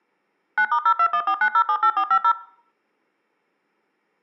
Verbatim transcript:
(no speech)